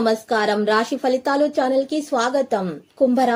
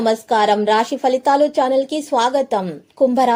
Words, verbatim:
నమస్కారం. రాశి ఫలితాలు ఛానల్ కి స్వాగతం. కుంభరాశి